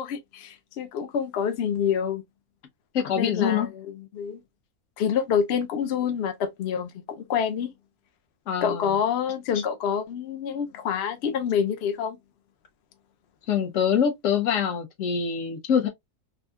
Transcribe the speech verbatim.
thôi, chứ cũng không có gì nhiều. Thế có bị Nên run là không? thì lúc đầu tiên cũng run mà tập nhiều thì cũng quen ý. Cậu À, có trường cậu có những khóa kỹ năng mềm như thế không? trường tớ lúc tớ vào thì chưa thật.